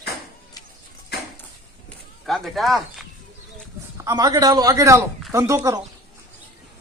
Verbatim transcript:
કા બેટા આમ આગળ હાલો આગળ હાલો ધંધો કરો